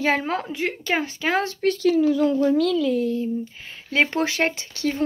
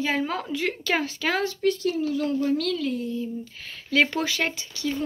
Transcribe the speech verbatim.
Également du quinze quinze puisqu'ils nous ont remis les, les pochettes qui vont